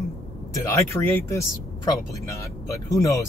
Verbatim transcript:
Did I create this? Probably not, but who knows?